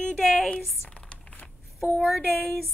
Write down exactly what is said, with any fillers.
Three days, four days,